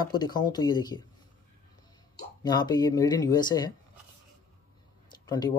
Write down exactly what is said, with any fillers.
आपको दिखाऊं तो ये देखिए यहाँ पे ये मेड इन यूएसए है ट्वेंटी